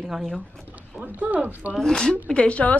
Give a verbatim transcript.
on you. What the fuck? Okay, show us